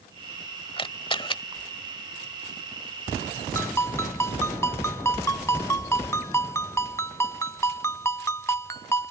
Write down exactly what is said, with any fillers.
(no speech)